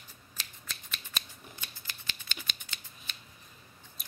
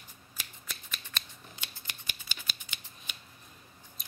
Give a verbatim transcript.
(no speech)